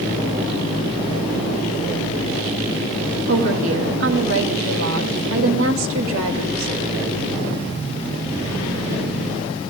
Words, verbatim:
Over here, on the right of the log, are the master dragons.